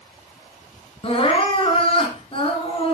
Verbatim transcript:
(no speech)